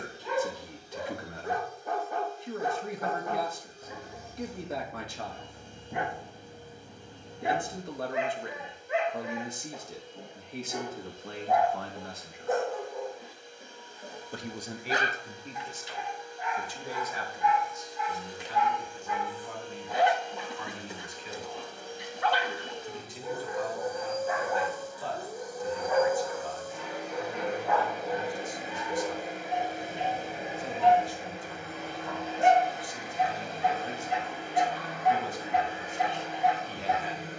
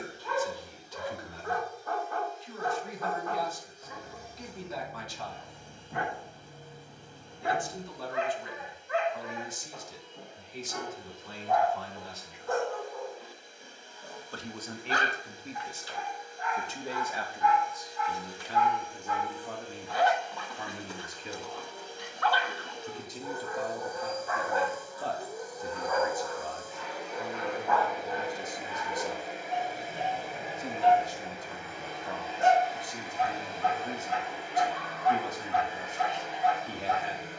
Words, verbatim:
said he to Cucumetto. "Here are three hundred piastres. Give me back my child." The instant the letter was written, Carlino seized it and hastened to the plain to find the messenger. But he was unable to complete this feat, for two days afterwards, in an encounter with the Roman carabineers, Carlino was killed. He continued to follow the path of Hippolyta, but, to his great surprise, Carlino had not arrived as soon as himself. He never should return to the province, which seemed to him unreasonable, so he must be relentless. He had had